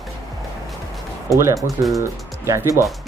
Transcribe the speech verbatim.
โอเวอร์แลปก็คืออย่างที่บอก